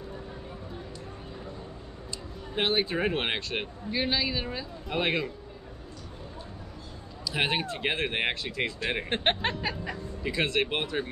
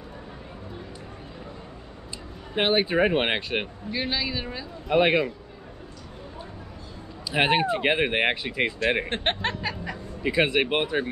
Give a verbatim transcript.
No, I like the red one actually. You like the red one? I like them. I think together they actually taste better because they both are